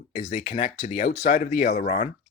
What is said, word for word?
is they connect to the outside of the aileron,